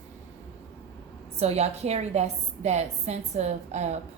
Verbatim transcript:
So y'all carry that, that sense of uh,